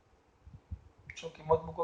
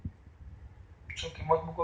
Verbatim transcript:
Çünkü MacBook